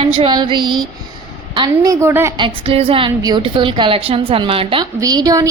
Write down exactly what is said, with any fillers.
And jewellery అన్నీ కూడా exclusive and beautiful collections అన్నమాట. వీడియోని